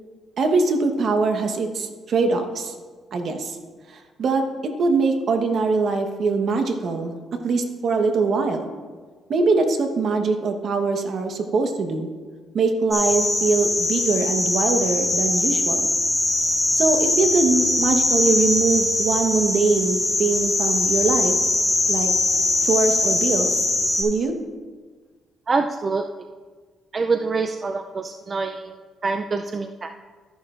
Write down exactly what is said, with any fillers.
Every superpower has its trade offs, I guess. But it would make ordinary life feel magical, at least for a little while. Maybe that's what magic or powers are supposed to do, make life feel bigger and wilder than usual. So, if you could magically remove one mundane thing from your life, like chores or bills, would you? Absolutely. I would erase all of those annoying, time consuming tasks.